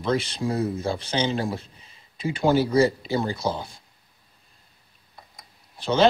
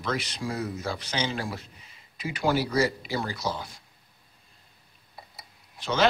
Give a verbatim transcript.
Very smooth. I've sanded them with two twenty grit emery cloth. So that